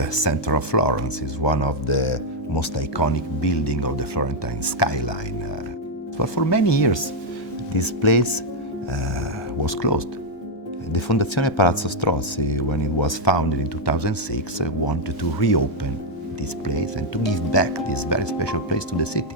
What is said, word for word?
The center of Florence is one of the most iconic buildings of the Florentine skyline. Uh, but for many years, this place uh, was closed. The Fondazione Palazzo Strozzi, when it was founded in two thousand six, wanted to reopen this place and to give back this very special place to the city.